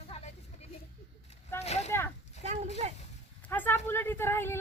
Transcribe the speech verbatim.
चांगलं द्या, चांगलं द्या. हा साप उलट इथं राहिलेला